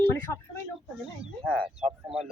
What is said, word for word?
মানে সবসময় লোক থাকে না? হ্যাঁ, সবসময়।